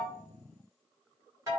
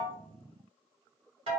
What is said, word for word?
(no speech)